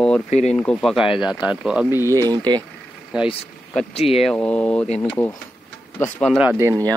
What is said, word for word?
और फिर इनको पकाया जाता है। तो अभी ये ईंटें गाइस कच्ची है और इनको दस पंद्रह दिन यहाँ